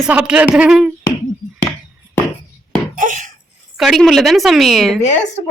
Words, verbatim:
சாப்பிட்டு கடிக்க முடியல தானே சாமி.